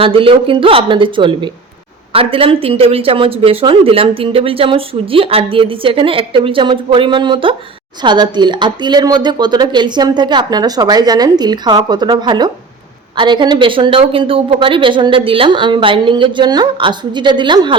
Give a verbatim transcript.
না দিলেও কিন্তু আপনাদের চলবে। আর দিলাম তিন টেবিল চামচ বেসন, দিলাম তিন টেবিল চামচ সুজি, আর দিয়ে দিচ্ছি এখানে এক টেবিল চামচ পরিমাণ মতো সাদা তিল। আর তিলের মধ্যে কতটা ক্যালসিয়াম থাকে আপনারা সবাই জানেন, তিল খাওয়া কতটা ভালো। আর এখানে বেসনটাও কিন্তু উপকারী, বেসনটা দিলাম আমি বাইন্ডিংয়ের জন্য, আর সুজিটা দিলাম